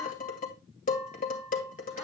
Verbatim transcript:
(no speech)